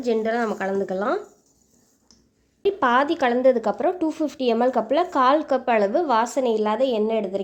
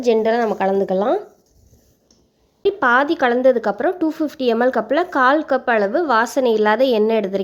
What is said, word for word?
ஜென்டலாக நம்ம கலந்துக்கலாம். பாதி கலந்ததுக்கப்புறம் டூ ஃபிஃப்டி எம்எல் கப்பில் கால் கப் அளவு வாசனை இல்லாத எண்ணெய் எடுத்துருக்கேன்.